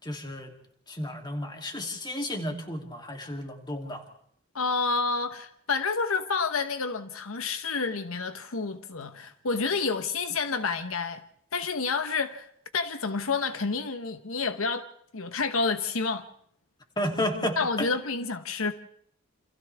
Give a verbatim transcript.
就是去哪儿能买？是新鲜的兔子吗？还是冷冻的？呃，反正就是放在那个冷藏室里面的兔子，我觉得有新鲜的吧，应该。但是你要是，但是怎么说呢？肯定你你也不要有太高的期望，但我觉得不影响吃。